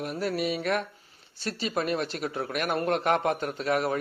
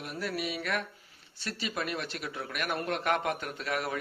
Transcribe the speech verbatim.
வந்து நீங்கள் சித்தி பண்ணி வச்சுக்கிட்டு இருக்கணும். ஏன்னா உங்களை காப்பாற்றுறதுக்காக வழி